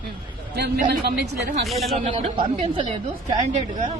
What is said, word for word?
మిమ్మల్ని పంపించలేదు హాస్పిటల్ ఉన్నప్పుడు? పంపించలేదు, స్టాండర్డ్ గా